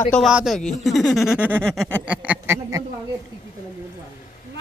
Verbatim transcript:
तो बात होगी।